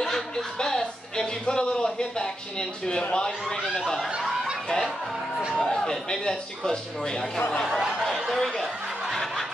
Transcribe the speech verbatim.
It's best if you put a little hip action into it while you're ringing the bell. Okay? Alright, good. Maybe that's too close to Maria. I kind of like her. Alright, there we go.